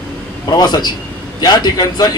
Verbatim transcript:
प्रवासाची, त्या ठिकाणचा